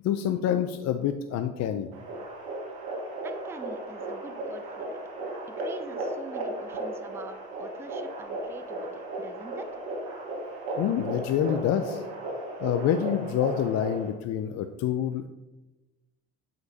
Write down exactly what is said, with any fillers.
though sometimes a bit uncanny. Uncanny is a good word for it. It raises so many questions about authorship and creativity, doesn't it? Mm, it really does. Uh, where do you draw the line between a tool